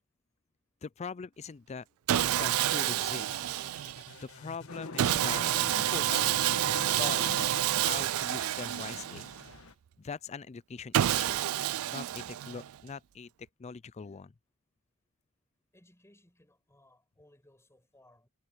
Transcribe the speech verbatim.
The problem isn't that that food exists. The problem is that people don't know how to use them wisely. That's an education issue, not a techno- not a technological one.